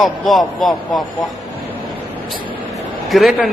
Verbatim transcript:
అబ్బా అబ్బా అబ్బా అబ్బా గ్రేట్ అండి.